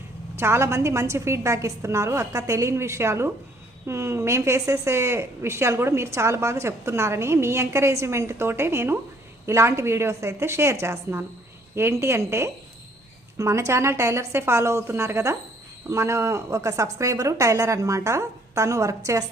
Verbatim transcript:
చాలామంది మంచి ఫీడ్బ్యాక్ ఇస్తున్నారు. అక్క తెలియని విషయాలు మేము ఫేస్ చేసే విషయాలు కూడా మీరు చాలా బాగా చెప్తున్నారని మీ ఎంకరేజ్మెంట్ తోటే నేను ఇలాంటి వీడియోస్ అయితే షేర్ చేస్తున్నాను. ఏంటి అంటే మన ఛానల్ టైలర్సే ఫాలో అవుతున్నారు కదా. మన ఒక సబ్స్క్రైబరు టైలర్ అనమాట, తను వర్క్ చేస్తారు.